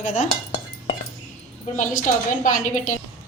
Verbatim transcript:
కదా ఇప్పుడు మళ్ళీ స్టవ్ పైన బాండి పెట్టాను.